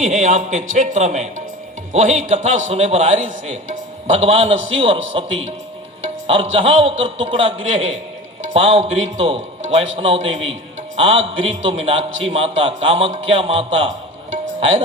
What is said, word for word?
है आपके क्षेत्र में, वही कथा सुने बरारी से भगवान शिव और सती, और जहां वो कर टुकड़ा गिरे है, पांव गिरी तो वैष्णव देवी, आंख गिरी तो मीनाक्षी माता, कामाख्या माता,